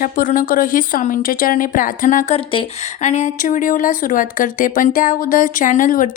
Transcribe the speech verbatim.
पूर्ण करो ही स्वामींच्या चरणी प्रार्थना करते आणि आजच्या व्हिडिओला सुरुवात करते। पण त्या अगोदर चॅनलवरती